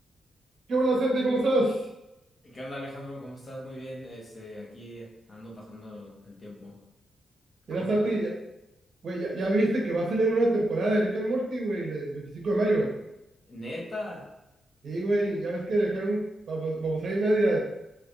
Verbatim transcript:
¿Qué onda, Santi? ¿Cómo estás? ¿Qué onda, Alejandro? ¿Cómo estás? Muy bien. Este, aquí ando pasando el tiempo. Mira, Santi, ya- güey, ya, ya viste que va a salir una temporada de Rick and Morty, güey, el veinticinco de mayo. Neta. Sí, güey, ya ves que dejaron, vamos, vamos a ir media.